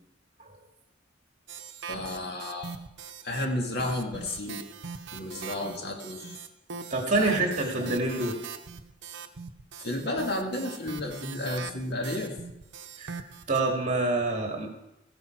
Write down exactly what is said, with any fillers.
فاحنا بنزرعهم برسيم وبنزرعهم ساعات رز. طب ثاني حته الفدانين دول في البلد عندنا في ال في ال في الأرياف. طب ما